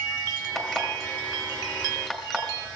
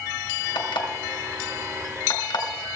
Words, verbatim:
(no speech)